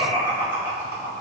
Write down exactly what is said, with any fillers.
(no speech)